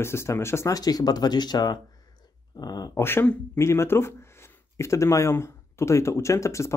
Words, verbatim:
systemy szesnaście i chyba dwadzieścia osiem milimetrów i wtedy mają tutaj to ucięte,